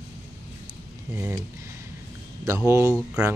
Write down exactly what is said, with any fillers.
and the whole crank